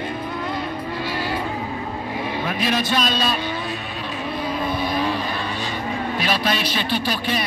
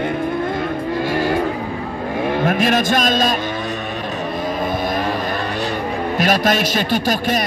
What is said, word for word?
Bandiera gialla, pilota esce, tutto ok.